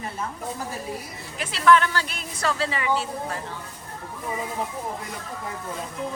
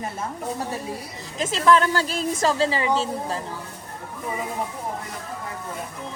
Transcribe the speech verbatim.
na lang, mas madali. Kasi para maging souvenir din ba, no? Wala naman po, okay lang po, kahit wala.